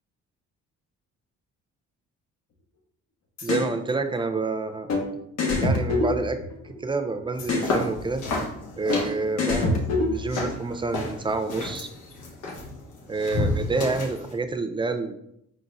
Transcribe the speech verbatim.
زي ما قلت لك انا ب... يعني بعد الاكل كده ب- بنزل الجيم وكده. آه، بعمل الجيم بيكون مثلا ساعة ونص. آه، ده يعني الحاجات اللي هي